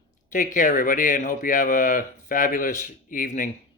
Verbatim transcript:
Take care, everybody, and hope you have a fabulous evening.